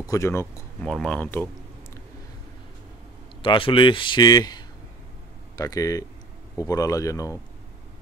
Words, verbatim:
দুঃখজনক, মর্মাহত। তো আসলে সে, তাকে উপরওয়ালা যেন